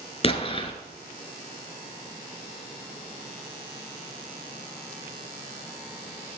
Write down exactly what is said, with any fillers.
(no speech)